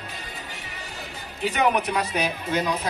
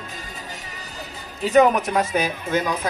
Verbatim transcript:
以上をもちまして上の